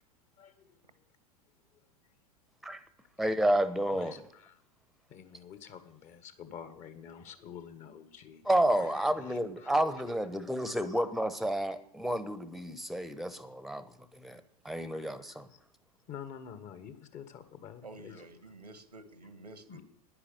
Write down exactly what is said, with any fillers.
How y'all doing? Hey man, we talking basketball right now. School in the O G. Oh, I was looking, I was looking at the thing that said, "What must I one do to be saved?" That's all I was looking at. I ain't know y'all was something. No, no, no, no. You can still talk about it. Oh yeah, you missed it. You missed it.